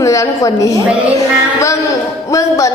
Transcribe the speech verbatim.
แล้วทุกคนนี้ไปเล่นน้ำเบิ้งเบิ้งตอน